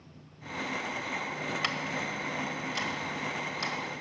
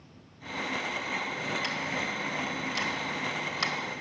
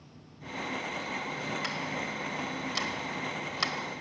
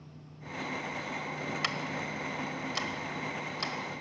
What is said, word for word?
(no speech)